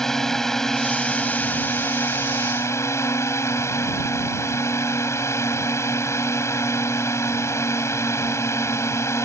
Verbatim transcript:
(no speech)